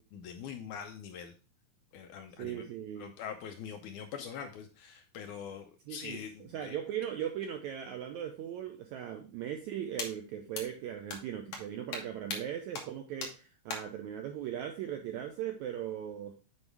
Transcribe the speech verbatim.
de muy mal nivel. A, a sí, nivel sí. A, pues mi opinión personal, pues. Pero sí, sí. O sea, yo opino, yo opino que hablando de fútbol, o sea, Messi, el que fue el argentino, que se vino para acá, para M L S, es como que a terminar de jubilarse y retirarse, pero